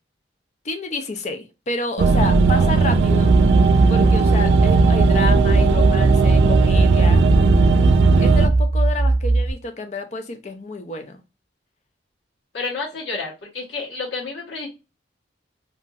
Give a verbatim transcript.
Tiene dieciséis, pero, o sea, pasa rápido, porque, o sea, hay, hay drama, hay romance, hay comedia. Es de los pocos dramas que yo he visto que en verdad puedo decir que es muy bueno. Pero no hace llorar, porque es que lo que a mí me, pre-